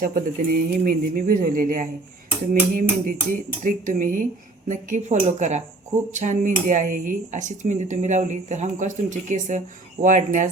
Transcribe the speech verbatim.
त्या पद्धतीने ही मेहंदी मी भिजवलेली आहे. तुम्ही ही मेहंदीची ट्रिक तुम्ही नक्की फॉलो करा. खूप छान मेहंदी आहे ही. अशीच मेहंदी तुम्ही लावली तर हमखास तुमचे केस वाढण्यास